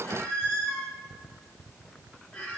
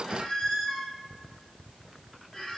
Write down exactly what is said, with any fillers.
(no speech)